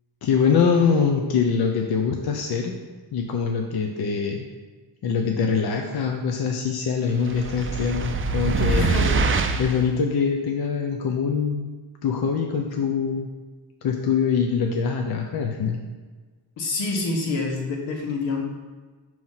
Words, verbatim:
Qué bueno que lo que te gusta hacer y como lo que te, en lo que te relaja o cosas así sea lo mismo que estás estudiando. Como que es bonito que tengas en común tu hobby con tu, tu estudio y lo que vas a trabajar al final. Sí, sí, sí, es de- definitivamente.